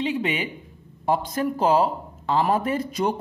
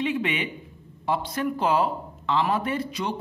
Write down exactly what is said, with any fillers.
লিখবে অপশন ক আমাদের চোখ